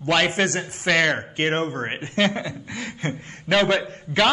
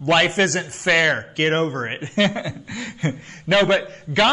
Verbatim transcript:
life isn't fair. Get over it. No, but God